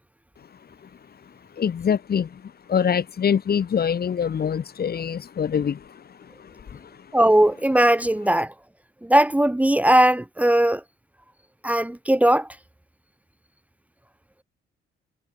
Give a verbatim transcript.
Exactly. Or accidentally joining a monster race for a week. Oh, imagine that. That would be an uh, anecdote.